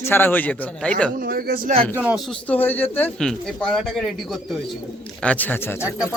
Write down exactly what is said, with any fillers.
ছাড়া হয়ে যেত, তাই তো? হয়ে গেছিল, একজন অসুস্থ হয়ে যেতে এই পাড়াটাকে রেডি করতে হয়েছিল। আচ্ছা আচ্ছা আচ্ছা।